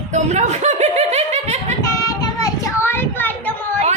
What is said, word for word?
তোমরাও খাবে।